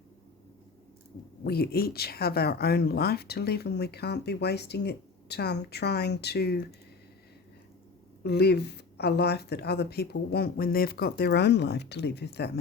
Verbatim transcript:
we each have our own life to live, and we can't be wasting it um, trying to live a life that other people want when they've got their own life to live, if that makes sense.